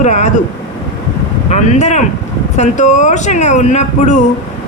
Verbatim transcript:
రాదు. అందరం సంతోషంగా ఉన్నప్పుడు